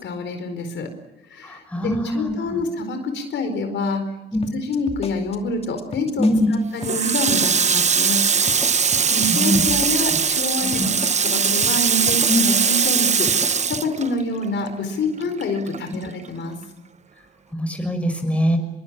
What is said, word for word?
使われるんです。で、中ああ、なるほど。東の砂漠地帯では、うん。羊肉やヨーグルト、デーツを使っうんうん。た料理が目立ちますね。西アジアや中央アジアの砂漠では、肉や新鮮肉、チャパティのような薄いパンがよく食べられてます。面白いですね。